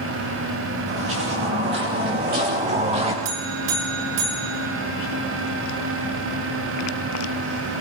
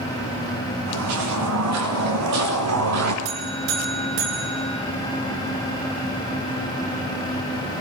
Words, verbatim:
(no speech)